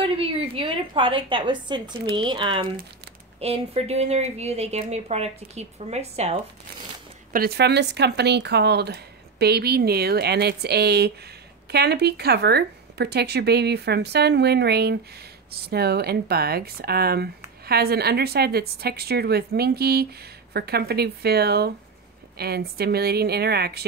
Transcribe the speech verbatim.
I'm going to be reviewing a product that was sent to me, um, and for doing the review they gave me a product to keep for myself, but it's from this company called Baby New, and it's a canopy cover, protects your baby from sun, wind, rain, snow, and bugs. Um, has an underside that's textured with minky for comforting feel and stimulating interaction.